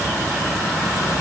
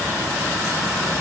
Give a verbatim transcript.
(no speech)